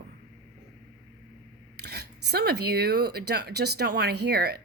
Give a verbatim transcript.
Some of you don't just don't want to hear it.